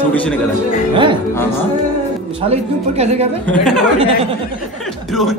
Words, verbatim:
थोड़ी सी निकल है। हाँ हाँ साले इतने ऊपर कैसे गए? ड्रोन